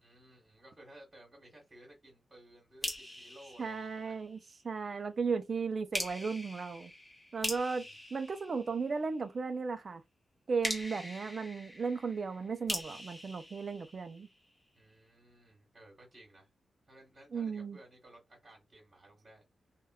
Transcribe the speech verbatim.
อืม ก็คือถ้าจะเติมก็มีแค่ซื้อสกินปืน ซื้อสกินฮีโร่ ใชอะไร่ งี้ใช่ไหม? ใช่ แล้วก็อยู่ที่ reset วัยรุ่นของเรา แล้วก็ มันก็สนุกตรงที่ได้เล่นกับเพื่อนนี่แหละค่ะ เกมแบบเนี้ยมันเล่นคนเดียวมันไม่สนุกหรอก มันสนุกที่เล่นกับเพื่อน อืม เออ ก็จริงนะ ถ้าเล่น เล่น อืถ้าเล่นกับเพื่ม อนนี่ก็ลดอาการเกมหมาลงได้